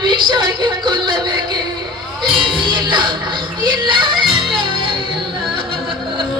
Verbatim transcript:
ವಿಷ ಹಾಕಿ ಕೊಲ್ಲಬೇಕೆ? ಇಲ್ಲ ಇಲ್ಲ